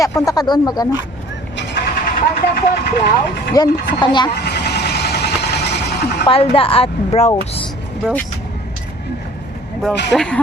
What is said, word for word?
Punta ka doon mag ano. Palda po at blouse? Yan, sa kanya. Palda at blouse. Blouse. Blouse.